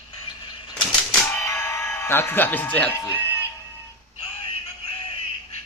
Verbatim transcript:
然后柯卡变成这样子。